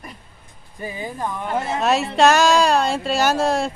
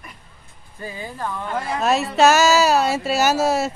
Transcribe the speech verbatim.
Ahí está, entregando